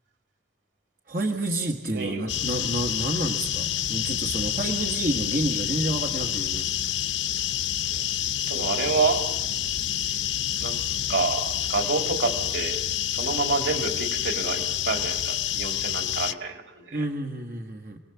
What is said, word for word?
ファイブジー っていうのはな、な、な、なんなんですか？ちょっとその ファイブジー の原理が全然分かってなくてですね。多分あれはなんか画像とかってそのまま全部ピクセルがいっぱいあるじゃないですか。よんせんなんちゃらみたいな感じで。うんうんうんうん